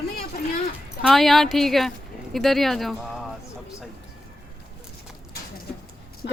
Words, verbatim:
हाँ यहाँ ठीक है, इधर ही आ जाओ।